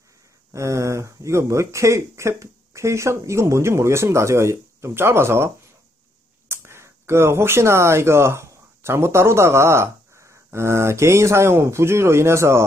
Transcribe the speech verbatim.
에, 이거 뭐, K, 캡케이션? 이건 뭔지 모르겠습니다. 제가 좀 짧아서. 그, 혹시나 이거 잘못 다루다가, 어, 개인 사용 부주의로 인해서